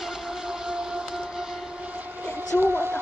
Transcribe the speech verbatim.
演出我的